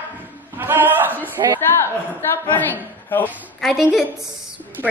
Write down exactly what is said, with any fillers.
Stop! Stop running. I think it's